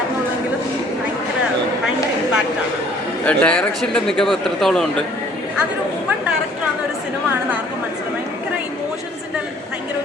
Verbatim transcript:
ഡയറക്ഷൻ്റെ മികവ് എത്രത്തോളം ഉണ്ട്? അതൊരു വുമൺ ഡയറക്ടറാണ് ഒരു സിനിമ ആണെന്ന് ആർക്കും മനസ്സിലാവും. ഭയങ്കര ഇമോഷൻസിൻ്റെ ഭയങ്കര